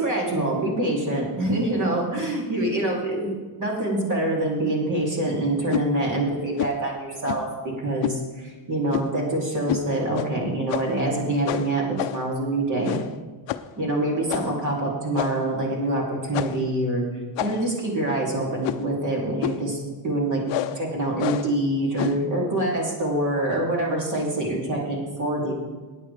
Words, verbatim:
gradual. Be patient. you know, you, you know, nothing's better than being patient and turning that empathy back on yourself, because, you know, that just shows that, okay, you know, it hasn't happened yet, but tomorrow's a new day. You know, maybe something will pop up tomorrow, like a new opportunity, or, you know, just keep your eyes open with it when you're just doing, like, checking out Indeed or, or Glassdoor or whatever sites that you're checking for the